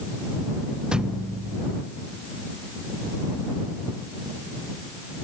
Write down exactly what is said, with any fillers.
(no speech)